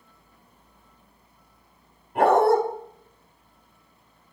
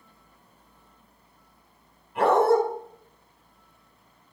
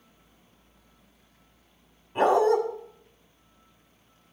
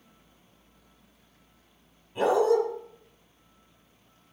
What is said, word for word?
(no speech)